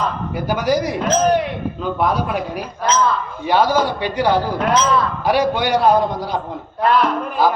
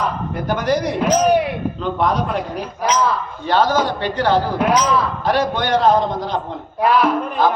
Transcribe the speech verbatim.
పెద్దమ్మదేవి నువ్వు బాధపడకని యాదవ పెద్ద రాదు అరే పోయిన రావాల మందన ఫోన్